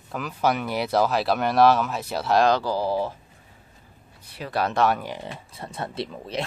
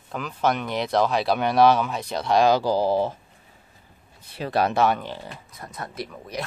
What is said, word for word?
咁瞓嘢就係咁樣啦，咁係時候睇下一個超簡單嘅層層疊模型。